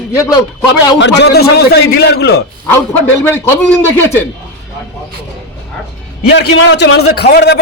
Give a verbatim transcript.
এগুলো কবে আউট যত সমস্যা এই ডিলারগুলো আউট ফর ডেলিভারি কতদিন দেখিয়েছেন? ইয়ার কি মানে হচ্ছে মানুষের খাবার ব্যাপার